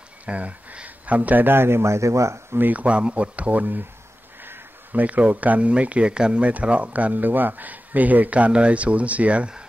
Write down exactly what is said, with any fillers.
ทำใจได้เนี่ยหมายถึงว่ามีความอดทนไม่โกรธกันไม่เกลียดกันไม่ทะเลาะกันหรือว่ามีเหตุการณ์อะไรสูญเสีย